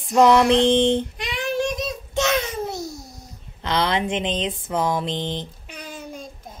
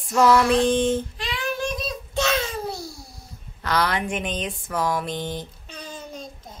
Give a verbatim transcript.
స్వామి Anjaneya స్వామి